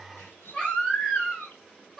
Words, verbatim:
(no speech)